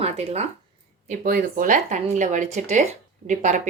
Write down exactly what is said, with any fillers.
மாற்றிடலாம். இப்போ இது போல் தண்ணியில் வடிச்சிட்டு இப்படி பரப்பி